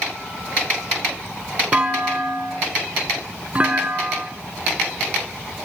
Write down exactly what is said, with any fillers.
(no speech)